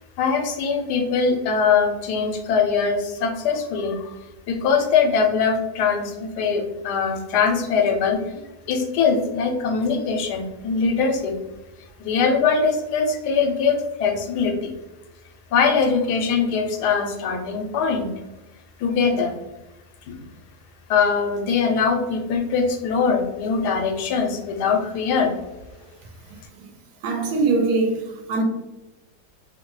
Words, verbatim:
I have seen people uh, change careers successfully because they develop transfer, uh, transferable skills like communication and leadership. Real world skills clearly give flexibility, while education gives a starting point. Together, uh, they allow people to explore new directions without fear. Absolutely. And